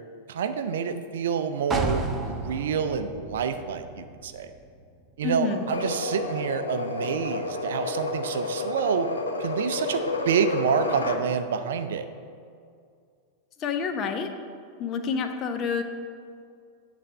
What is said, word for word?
kind of made it feel more real and lifelike, you could say. You know, Mhm. I'm just sitting here amazed at how something so slow can leave such a big mark on the land behind it. So you're right. Looking at photos